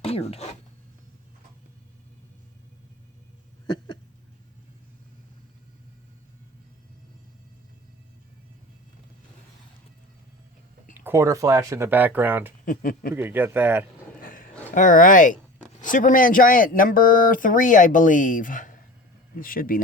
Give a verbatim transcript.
Weird. Quarter flash in the background. We could get that. All right. Superman Giant number three, I believe. This should be